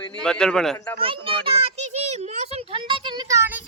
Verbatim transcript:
ਬੱਦਲ ਬਣਾ ਠੰਡਾ ਮੌਸਮ ਆ ਗਿਆ ਸੀ ਮੌਸਮ ਠੰਡਾ ਚੱਲਦਾ ਨਹੀਂ